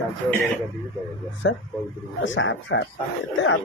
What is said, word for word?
sir साफ साफ